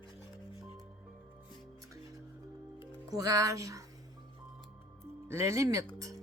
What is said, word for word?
Courage. Les limites.